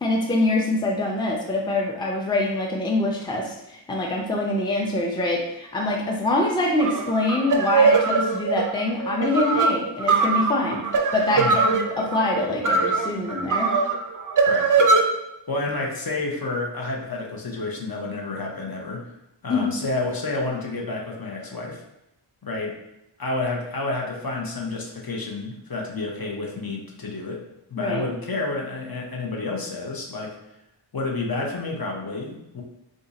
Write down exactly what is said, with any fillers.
and it's been years since I've done this, but if I, I was writing like an English test and like I'm filling in the answers, right, I'm like, as long as I can explain why I chose to do that thing, I'm gonna get an A, and it's gonna be fine. But that can apply to like every student in there. Right. Well, and like say for a hypothetical situation that would never happen ever. Um, mm-hmm. Say I say I wanted to get back with my ex-wife, right? I would have I would have to find some justification for that to be okay with me to do it. But right. I wouldn't care what anybody else says. Like, would it be bad for me? Probably.